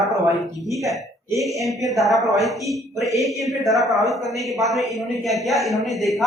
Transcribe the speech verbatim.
प्रवाहित की, ठीक है, एक एम्पियर धारा प्रवाहित की और एक एम्पियर धारा प्रवाहित करने के बाद में इन्होंने क्या किया, इन्होंने देखा